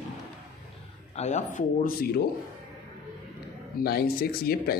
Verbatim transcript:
आया four zero nine six ये pencil.